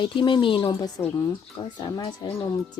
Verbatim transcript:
ใครที่ไม่มีนมผสมก็สามารถใช้นมเจ